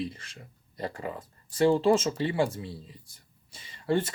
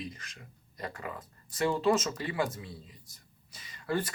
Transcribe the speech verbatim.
більше якраз. Все у того, що клімат змінюється. Людська